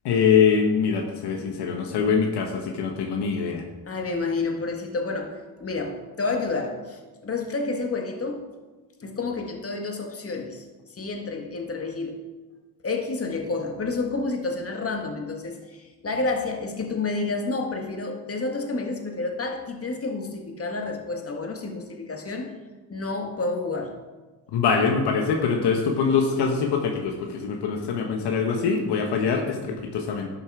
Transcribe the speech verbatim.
Eh, mira, te seré sincero, no salgo de mi casa, así que no tengo ni idea. Ay, me imagino, pobrecito. Bueno, mira, te voy a ayudar. Resulta que ese jueguito es como que yo te doy dos opciones, ¿sí? Entre, entre elegir X o Y cosa, pero son como situaciones random. Entonces, la gracia es que tú me digas, no, prefiero, de esos dos que me dices, prefiero tal, y tienes que justificar la respuesta. Bueno, sin justificación no puedo jugar. Vale, me parece, pero entonces tú pon los casos hipotéticos, porque si me pones también a pensar algo así, voy a fallar estrepitosamente.